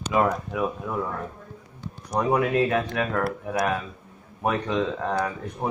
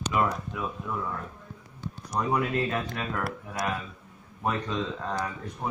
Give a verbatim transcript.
Laura, hello, hello, Laura. So I'm going to need that letter that um, Michael um, is